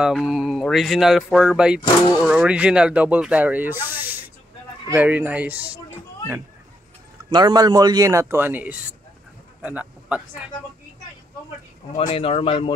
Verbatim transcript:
Um, original four by two or original double tire is very nice. Yan. Normal molye na to ani is ana upat. Mo ni normal molye.